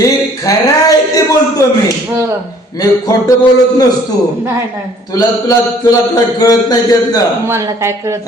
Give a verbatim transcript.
हे खरं आहे ते बोलतो मी, मी खोटं बोलत नसतो. नाही नाही तुला तुला तुला काय कळत नाही त्यातलं. मला काय कळत